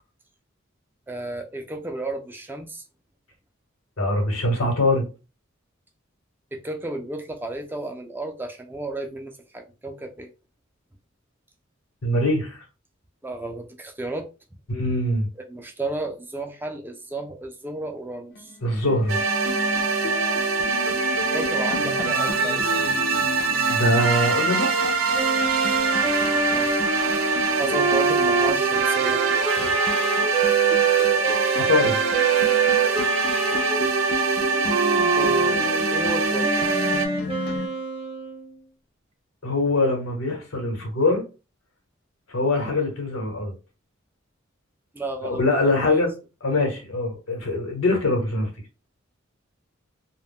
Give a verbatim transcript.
آه الكوكب الأقرب للشمس. أقرب الشمس عطارد. الكوكب اللي بيطلق عليه توأم الأرض عشان هو قريب منه في الحجم، كوكب إيه؟ المريخ. لا غلط، اختيارات. مم. المشتري، زحل، الزه... الزهرة، أورانوس. الزهرة. كوكب عنده حلقات برضه. ده أولى. أصغر كواكب المجموعة الشمسية. عطارد. إيه هو الفولكان؟ هو لما بيحصل انفجار فهو الحاجة اللي بتنزل على الأرض. لا أو غلط، لا لا الحاجة. الفولكان. اه ماشي اه ف- اديني اختيارات مش هنفتكر.